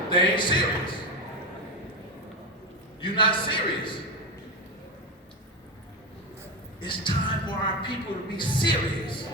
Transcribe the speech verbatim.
They ain't serious. You're not serious. It's time for our people to be serious.